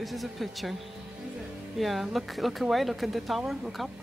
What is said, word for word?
This is a picture. Is it? Yeah, look look away, look at the tower, look up.